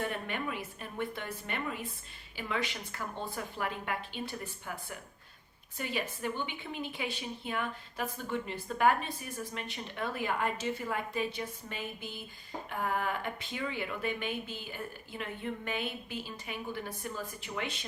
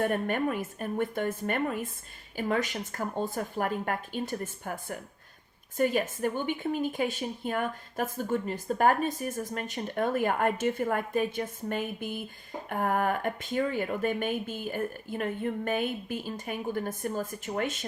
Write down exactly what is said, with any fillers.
certain memories, and with those memories, emotions come also flooding back into this person. So yes, there will be communication here. That's the good news. The bad news is, as mentioned earlier, I do feel like there just may be uh, a period, or there may be, a, you know, you may be entangled in a similar situation